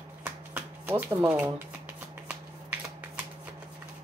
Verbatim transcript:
What's the moon?